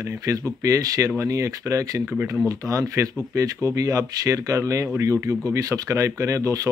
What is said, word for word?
Facebook page sherwani express incubator Multan, Facebook page को भी आप शेयर कर लें और यूट्यूब को भी सब्सक्राइब करें। दो सौ